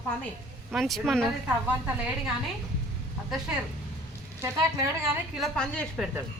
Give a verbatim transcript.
పని మంచి మన అవ్వంత లేడు కానీ అర్ధ షేర్ చటాక్ లేడు కానీ కిలో పని చేసి పెడతాడు.